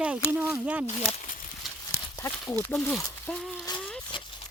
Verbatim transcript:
ได้พี่น้องย่านเหยียบพักกูดบ้างดูป้า